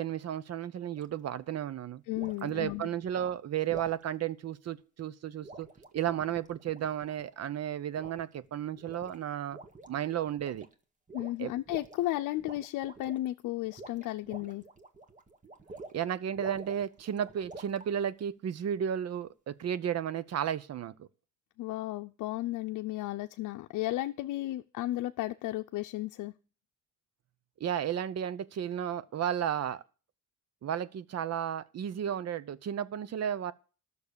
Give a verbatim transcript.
ఎనిమిది సంవత్సరాల నుంచి నేను యూట్యూబ్ వాడుతూనే ఉన్నాను. హ్మ్. అందులో అవును. ఎప్పటినుంచో వేరే వాళ్ళ కంటెంట్ చూస్తూ, చూస్తూ, చూస్తూ ఇలా మనం ఎప్పుడు చేద్దాం అనే, అనే విధంగా నాకు ఎప్పటినుంచో నా మైండ్‌లో ఉండేది. హుహు. ఎప్ అంటే ఎక్కువ ఎలాంటి విషయాల పైన మీకు ఇష్టం కలిగింది? యాహ్! నాకేంటిదంటే చిన్న పి చిన్న పిల్లలకి క్విజ్ వీడియోలు క్రియేట్ చేయడం అనేది చాలా ఇష్టం నాకు. వావ్! బావుందండి మీ ఆలోచన. ఎలాంటివి అందులో పెడతారు క్వెషన్స్? యాహ్! ఎలాంటియి అంటే చిన్న వాళ్ళ వాళ్ళకి చాలా ఈజీగా ఉండేటట్టు చిన్నప్పటి నుంచిలే వా